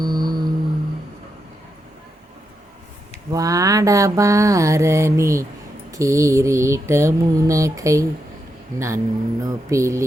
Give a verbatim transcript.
వాడబారని కిరీటమునకై నన్ను పిలి